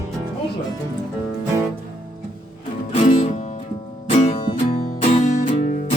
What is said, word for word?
Może.